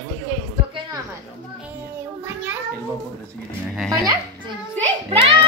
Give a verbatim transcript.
¿Qué es? ¿Toquen o aman? Eh, un bañal. ¿Bañal? Sí. ¿Sí? ¡Bravo!